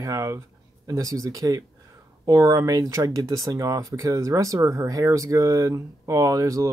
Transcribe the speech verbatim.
have and just use the cape. Or I may try to get this thing off because the rest of her, her hair is good. Oh, there's a little